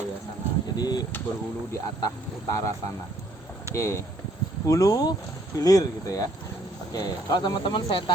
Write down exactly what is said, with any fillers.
Ya, sana. Jadi berhulu di atas utara sana. Oke, hulu hilir gitu ya. Oke, kalau teman-teman saya